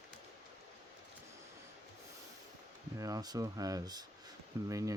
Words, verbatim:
It also has many